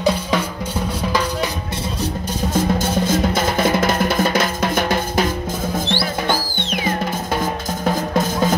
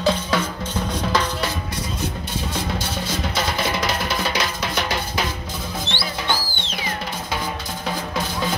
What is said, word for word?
(no speech)